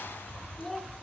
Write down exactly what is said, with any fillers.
Yes.